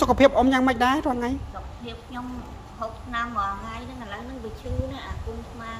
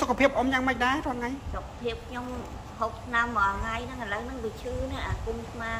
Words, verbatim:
สุขภาพอมยังไม่ได้ตอนไงสุขภาพยังหกน้ำหมอไงนั่นแหละนั่นไปชื่อเนี่ยกุ้งมา